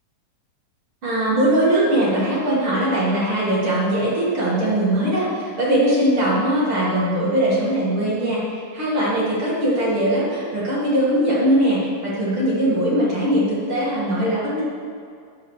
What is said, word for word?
À, múa rối nước nè và hát quan họ đó bạn là hai lựa chọn dễ tiếp cận cho người mới đó, bởi vì nó sinh động á, và gần gũi với đời sống làng quê nha. Hai loại này thì có nhiều tài liệu lắm, rồi có video hướng dẫn nữa nè, và thường có những cái buổi mà trải nghiệm thực tế Hà Nội là bắt